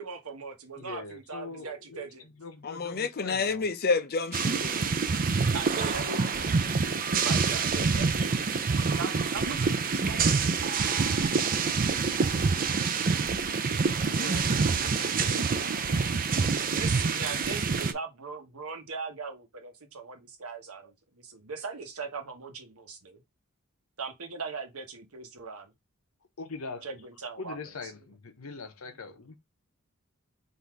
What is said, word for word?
one for more. It was not a film. So this guy cheated him. I'm making every self jump. That guy will benefit from what these guys are. This is they signed a striker from watching mostly. So I'm thinking that guy is there to replace Duran. Who did that? Check Benton. Who did they sign? Villa striker.